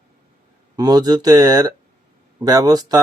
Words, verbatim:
মজুতের ব্যবস্থা